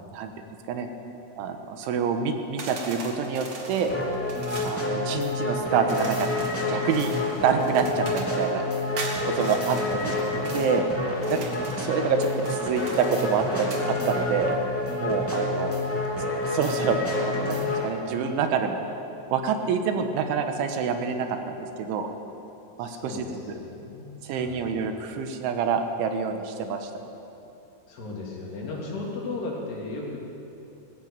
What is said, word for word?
なんていうんですかね、あのそれを 見, 見たということによって、うん、一日のスタートがなんか逆にだるくなっちゃったみたいなこともあったので、なんかそういうのがちょっと続いたこともあった あったので、もうあのそろそろ、ね、自分の中でも分かっていてもなかなか最初はやめれなかったんですけど、まあ、少しずつ制限をいろいろ工夫しながらやるようにしてました。そうですよね。なんかショート動画ってよく